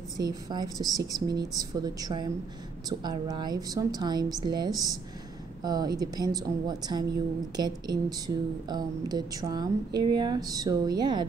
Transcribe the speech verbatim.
say five to six minutes for the tram to arrive, sometimes less. Uh, it depends on what time you get into um, the tram area. So yeah,